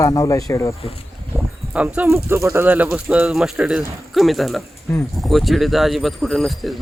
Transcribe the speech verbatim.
जाणवलाय शेडवरती? आमचा मुक्त कोटा झाल्यापासून मस्टडी कमी झाला. कोचिडीचा अजिबात कुठे नसते.